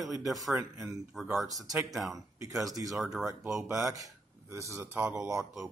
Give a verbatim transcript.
different in regards to takedown because these are direct blow back. This is a toggle lock blow